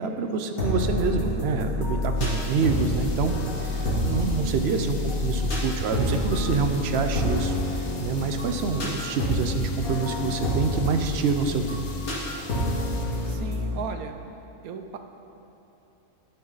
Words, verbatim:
é para você com você mesmo, né? Aproveitar com os amigos, né? Então, não, não seria assim, um compromisso fútil, a não ser que você realmente ache isso, né? Mas quais são os tipos assim, de compromisso que você tem que mais tiram o seu tempo? Sim, olha, eu